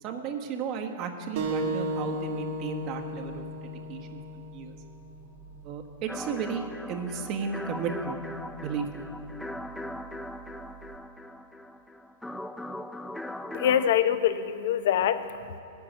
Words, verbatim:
Sometimes, you know, I actually wonder how they maintain that level of dedication for years. Uh, it's a very insane commitment, believe me. Yes, I do believe you that.